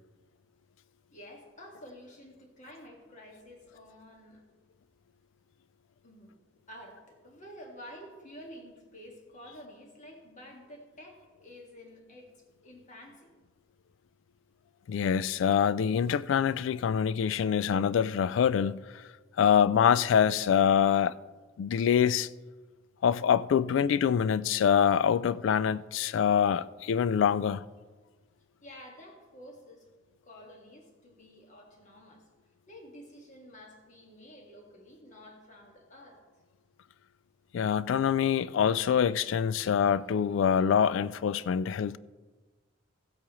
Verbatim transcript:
Yes, a solution to climate crisis on Earth. Well, while fueling space colonies, like, but the tech is in its infancy. Yes, uh, the interplanetary communication is another uh, hurdle. Uh, Mars has uh, delays of up to twenty-two minutes, uh, outer planets uh, even longer. Yeah, that forces colonies to be autonomous. Like decision must be made locally, not from the Earth. Yeah, autonomy also extends uh, to uh, law enforcement, health